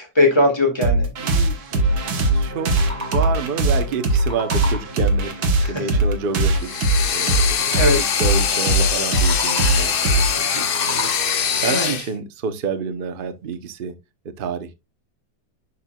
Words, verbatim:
Background yok yani. Çok var mı? Belki etkisi vardır çocukken benim. İşte National Geographic. Evet. Falan ben için sosyal bilimler, hayat bilgisi ve tarih